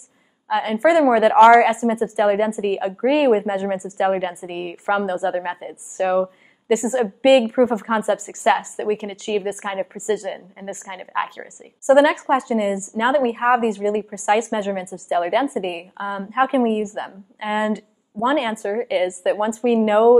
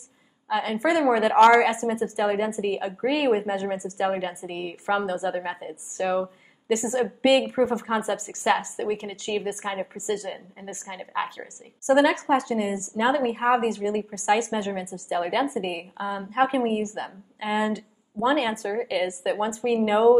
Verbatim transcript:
Uh, and furthermore, that our estimates of stellar density agree with measurements of stellar density from those other methods. So this is a big proof of concept success, that we can achieve this kind of precision and this kind of accuracy. So the next question is, now that we have these really precise measurements of stellar density, um, how can we use them? And one answer is that once we know